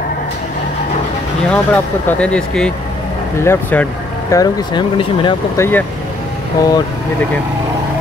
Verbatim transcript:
यहाँ पर आपको बताते हैं जी इसकी लेफ़्ट साइड टायरों की सेम कंडीशन मैंने आपको बताई है। और ये देखें